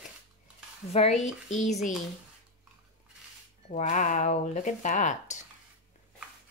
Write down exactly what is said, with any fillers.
Very easy. Wow, look at that.